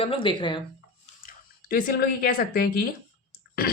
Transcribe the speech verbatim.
हम लोग देख रहे हैं। तो इसलिए हम लोग ये कह सकते हैं कि